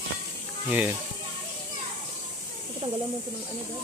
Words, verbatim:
Yeah. Patanggalan mo ito ng ano daw.